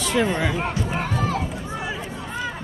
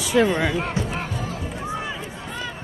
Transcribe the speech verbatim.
shivering.